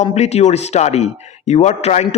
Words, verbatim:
complete your study. You are trying to